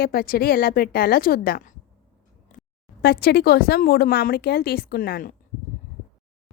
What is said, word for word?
పచ్చడి ఎలా పెట్టాలో చూద్దాం. పచ్చడి కోసం మూడు మామిడికాయలు తీసుకున్నాను.